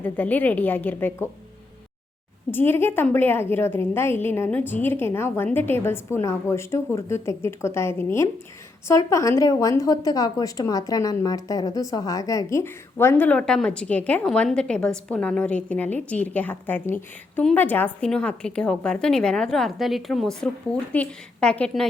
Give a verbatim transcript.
ಹದದಲ್ಲಿ ರೆಡಿಯಾಗಿರಬೇಕು. ಜೀರಿಗೆ ತಂಬುಳಿ ಆಗಿರೋದ್ರಿಂದ ಇಲ್ಲಿ ನಾನು ಜೀರಿಗೆನ ಒಂದು ಟೇಬಲ್ ಸ್ಪೂನ್ ಆಗುವಷ್ಟು ಹುರಿದು ತೆಗೆದಿಟ್ಕೋತಾ ಇದ್ದೀನಿ. ಸ್ವಲ್ಪ ಅಂದರೆ ಒಂದು ಹೊತ್ತಿಗೆ ಆಗುವಷ್ಟು ಮಾತ್ರ ನಾನು ಮಾಡ್ತಾ ಇರೋದು. ಸೊ ಹಾಗಾಗಿ ಒಂದು ಲೋಟ ಮಜ್ಜಿಗೆಗೆ ಒಂದು ಟೇಬಲ್ ಸ್ಪೂನ್ ಅನ್ನೋ ರೀತಿಯಲ್ಲಿ ಜೀರಿಗೆ ಹಾಕ್ತಾಯಿದ್ದೀನಿ. ತುಂಬ ಜಾಸ್ತಿನೂ ಹಾಕಲಿಕ್ಕೆ ಹೋಗಬಾರ್ದು. ನೀವೇನಾದರೂ ಅರ್ಧ ಲೀಟ್ರ್ ಮೊಸರು ಪೂರ್ತಿ ಪ್ಯಾಕೆಟ್ನ